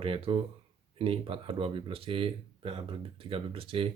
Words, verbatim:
nomornya itu ini empat A dua B plus C, empat A tiga B plus C,